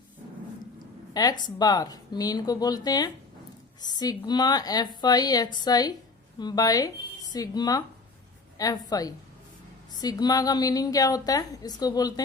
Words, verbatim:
X बार mean को बोलते हैं sigma F I x I by sigma F I. Sigma का मीनिंग क्या होता है, इसको बोलते हैं